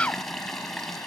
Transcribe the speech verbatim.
(no speech)